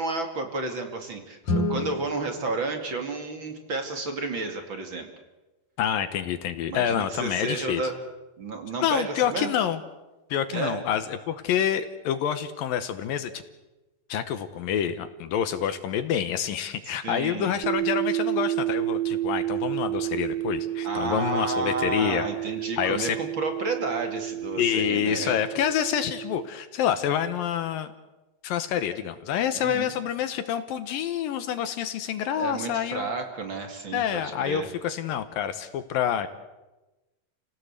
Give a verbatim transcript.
não é uma coisa, por exemplo, assim, quando eu vou num restaurante, eu não peço a sobremesa, por exemplo. Ah, entendi, entendi. Imagina, é, não, também é difícil. Da... Não, não, não pior que não. Pior que é. não. É porque eu gosto de, quando é sobremesa, tipo, já que eu vou comer um doce, eu gosto de comer bem, assim. Sim. Aí do restaurante, geralmente, eu não gosto tanto. Aí eu vou, tipo, ah, então vamos numa doceria depois? Então ah, vamos numa sorveteria. Entendi. Aí comer eu sempre... com propriedade esse doce. Isso, aí, né? É. Porque às vezes você acha, tipo, sei lá, você vai numa churrascaria, digamos. Aí você hum. vai ver a sobremesa, tipo, é um pudim, uns negocinhos assim, sem graça. É muito aí fraco, eu... né? Sim, é, aí eu fico assim, não, cara, se for pra...